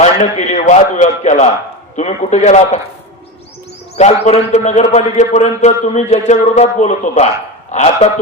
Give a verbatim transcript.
भांडणं केली, वादविवाद केला. तुम्ही कुठे गेला आता? कालपर्यंत नगरपालिकेपर्यंत तुम्ही ज्याच्या विरोधात बोलत होता, आता